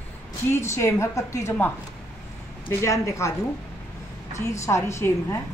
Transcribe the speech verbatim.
चीज़ same है, कत्ती जमा design दिखा दूँ, चीज़ सारी सेम है।